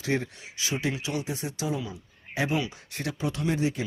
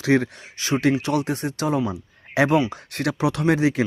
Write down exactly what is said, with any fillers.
থ্রির শুটিং চলতেছে চলমান এবং সেটা প্রথমের দিকে